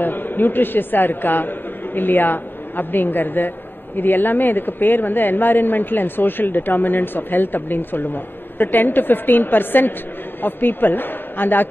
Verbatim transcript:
நியூட்ரிஷியஸா இருக்கா இல்லையா அப்படிங்கிறது. இது எல்லாமே இதுக்கு பேர் வந்து environmental and social determinants of health அப்படின்னு சொல்லுவோம். Ten to fifteen percent of people அந்த